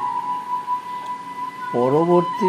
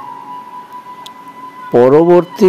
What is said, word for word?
পরবর্তী